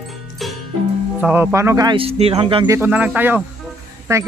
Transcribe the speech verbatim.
So paano guys, hanggang dito na lang tayo.